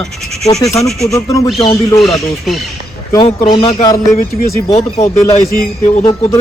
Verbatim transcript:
ਉੱਥੇ ਸਾਨੂੰ ਕੁਦਰਤ ਨੂੰ ਬਚਾਉਣ ਦੀ ਲੋੜ ਆ ਦੋਸਤੋ, ਕਿਉਂ ਕਰੋਨਾ ਕਾਰਨ ਦੇ ਵਿੱਚ ਵੀ ਅਸੀਂ ਬਹੁਤ ਪੌਦੇ ਲਾਏ ਸੀ ਤੇ ਉਦੋਂ ਕੁਦਰਤ